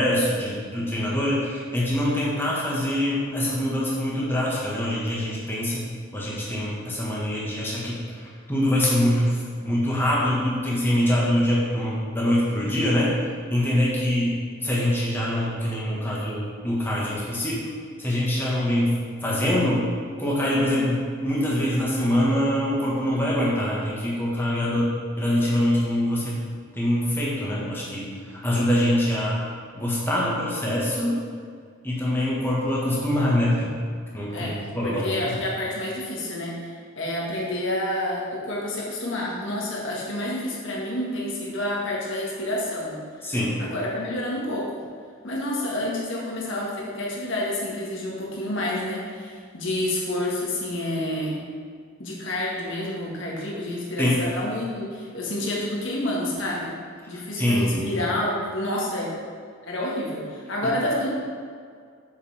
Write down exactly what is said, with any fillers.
processo de do treinador, é de não tentar fazer essas mudanças muito drásticas, né. Hoje em dia a gente pensa ou a gente tem essa mania de achar que tudo vai ser muito muito rápido, tudo tem que ser imediato no dia no da noite para o dia, né. Entender que se a gente já não que nem no caso do cardio em específico, se a gente já não vem fazendo, colocar ele, por exemplo, muitas vezes na semana, o corpo não vai aguentar, né, tem que colocar gra gradativamente como você tem feito, né. Eu acho que ajuda a gente a gostar do processo e também o corpo acostumar, né. Não É, tem porque problema. acho que é a parte mais difícil, né, é aprender a o corpo se acostumar. Nossa, acho que o mais difícil pra mim tem sido a parte da respiração. Sim. Agora tá melhorando um pouco. Mas nossa, antes eu começava a fazer qualquer atividade, assim, que exigia um pouquinho mais, né, de esforço, assim, eh, de cardio mesmo, cardíaco, de Sim. respiração, e eu sentia tudo queimando, sabe. Difícil de Sim. respirar, nossa, era horrível. Agora tá ficando